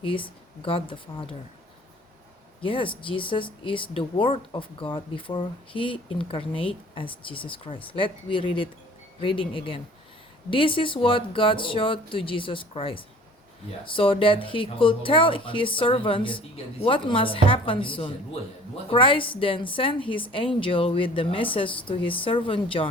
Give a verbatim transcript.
is God the Father. Yes, Jesus is the Word of God before He incarnate as Jesus Christ. Let we read it, reading again. This is what God showed to Jesus Christ, so that He could tell His servants what must happen soon. Christ then sent His angel with the message to His servant John.